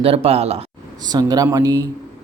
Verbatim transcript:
दर्पणाला संग्राम आणि